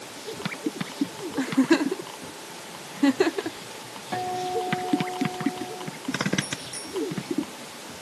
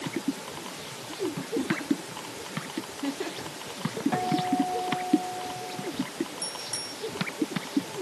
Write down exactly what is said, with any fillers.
(no speech)